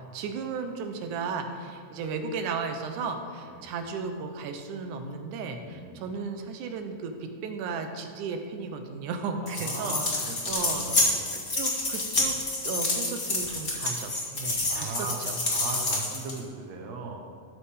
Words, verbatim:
지금은 좀 제가 이제 외국에 나와 있어서 자주 뭐 갈 수는 없는데 저는 사실은 그 빅뱅과 지디의 팬이거든요. 그래서 어 그쪽 그쪽 어 콘서트를 좀 가죠. 네. 아. 갔었죠. 아 가신 적이 있으세요?